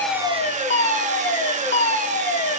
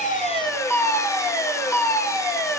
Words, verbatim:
(no speech)